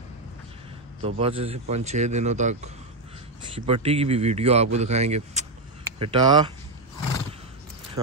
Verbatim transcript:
तो बस ऐसे पाँच छः दिनों तक इसकी पट्टी की भी वीडियो आपको दिखाएंगे बेटा।